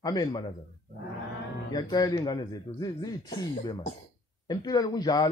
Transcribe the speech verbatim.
Amen manazana. Ngiyacela ingane zethu ziyithibe manje. Empilweni kunjalo.